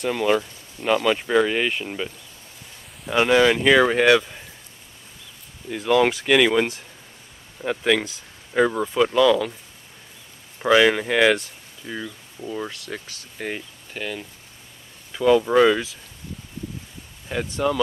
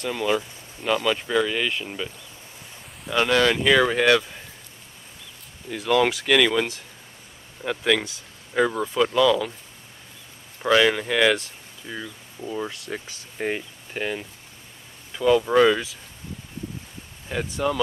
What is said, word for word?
similar, not much variation, but I don't know. In here we have these long skinny ones. That thing's over a foot long. Probably only has two, four, six, eight, ten, twelve rows. Had some